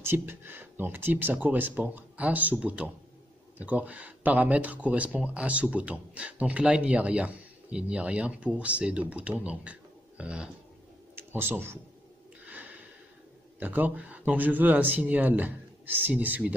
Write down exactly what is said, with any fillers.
type. Donc type, ça correspond à ce bouton. D'accord? Paramètre correspond à ce bouton. Donc là, il n'y a rien. Il n'y a rien pour ces deux boutons. Donc euh, on s'en fout. D'accord? Donc je veux un signal sinusoïdal.